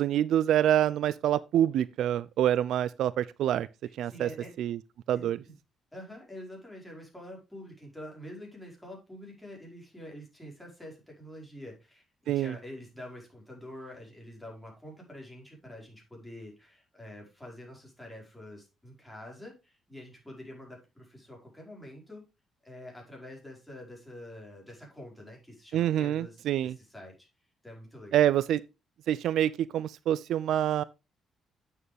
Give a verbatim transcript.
Unidos era numa escola pública ou era uma escola particular que você tinha Sim, acesso a é é esses computadores? aham, exatamente, era uma escola pública, então mesmo aqui na escola pública eles tinham eles tinham esse acesso à tecnologia. E tinha Sim. eles davam esse computador, a gen eles davam uma conta pra gente, pra gente poder, eh, fazer nossas tarefas em casa, e a gente poderia mandar para o professor a qualquer momento, eh, através dessa dessa dessa conta, né, que se chama Uhum, Canvas sim. esse site. Então é muito É, legal. vocês vocês tinham meio que como se fosse uma